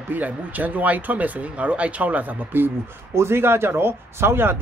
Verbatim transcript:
ပေးနိုင်ဘူးဂျန်ဇွန်ဝါရီထွက်မယ်ဆိုရင်ငါတို့အဲ့၆လစာမပေးဘူးအိုဈေးကကြတော့စောက်ရ